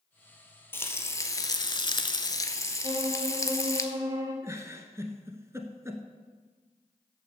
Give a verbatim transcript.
(no speech)